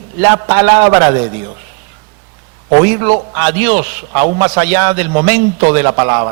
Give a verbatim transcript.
la palabra de Dios. Oírlo a Dios, aún más allá del momento de la palabra.